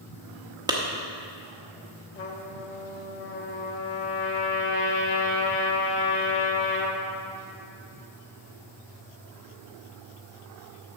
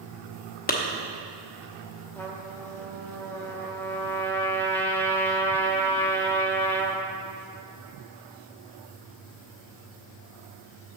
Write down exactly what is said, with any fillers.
(no speech)